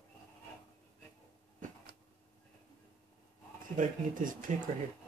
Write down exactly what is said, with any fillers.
See if I can get this pick right here.